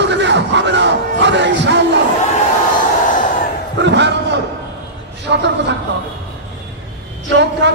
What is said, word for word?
হবে না, হবে ইনশাআল্লাহ। সতর্ক থাকতে হবে।